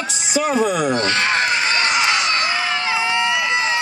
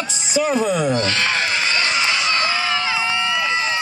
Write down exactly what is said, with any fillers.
server.